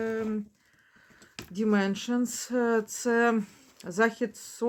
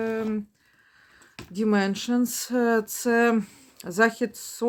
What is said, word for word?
Dimensions. Це захід